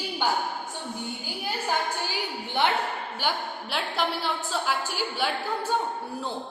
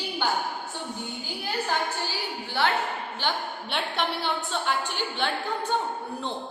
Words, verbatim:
bleeding bath. So bleeding is actually blood, blood, blood coming out. So actually blood comes out? No.